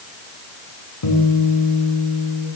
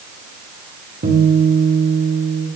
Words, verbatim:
(no speech)